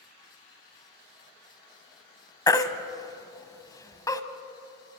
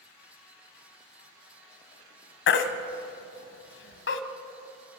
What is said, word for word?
(no speech)